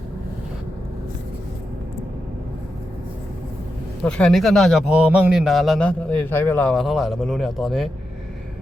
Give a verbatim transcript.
ก็แค่นี้ก็น่าจะพอมั่งนี่นานแล้วนะใช้เวลามาเท่าไหร่แล้วไม่รู้เนี่ยตอนนี้